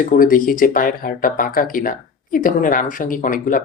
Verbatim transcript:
করে দেখি যে পায়ের হাড়টা পাকা কিনা, এই ধরনের আনুষঙ্গিক অনেকগুলা